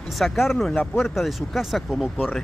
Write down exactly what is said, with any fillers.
y sacarlo en la puerta de su casa como corresponde.